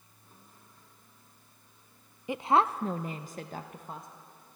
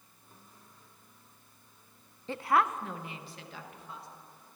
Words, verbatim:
"It hath no name," said Doctor Faustus.